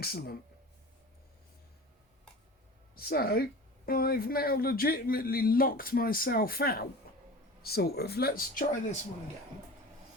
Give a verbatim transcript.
Excellent. So I've now legitimately locked myself out, sort of. Let's try this one again.